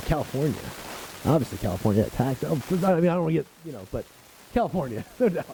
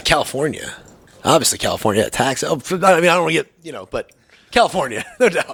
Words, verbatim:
California. Obviously, California tax. I mean, I don't want to get, you know, but California, no doubt.